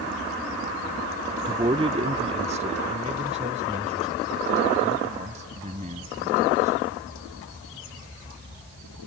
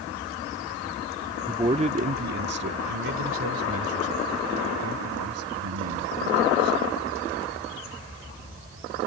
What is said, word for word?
Avoided in the instant and made themselves manageable, but the problem has to be named.